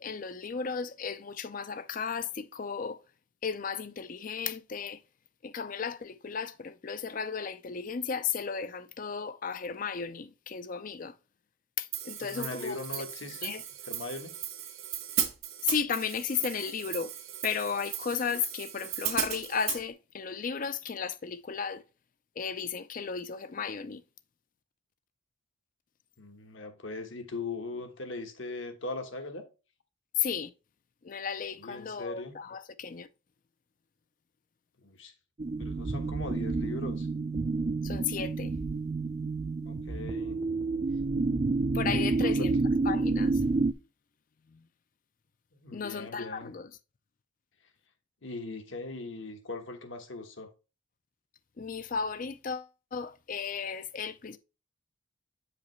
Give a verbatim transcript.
en los libros es mucho más sarcástico, es más inteligente. En cambio en las películas, por ejemplo, ese rasgo de la inteligencia se lo dejan todo a Hermione, que es su amiga. Entonces, ¿en el libro no existe Hermione? Sí, también existe en el libro, pero hay cosas que, por ejemplo, Harry hace en los libros que en las películas eh, dicen que lo hizo Hermione. Pues, ¿y tú te leíste toda la saga ya? Sí, me la leí cuando estaba más pequeña. Uy, pero esos son como diez libros. Son siete. Ok. Por ahí de trescientas páginas. No bien, son tan bien. largos. ¿Y qué? ¿Y cuál fue el que más te gustó? Mi favorito es El Príncipe